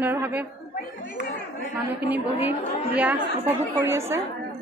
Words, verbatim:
সুন্দৰভাৱে মানুহখিনি বহি বিয়া উপভোগ কৰি আছে।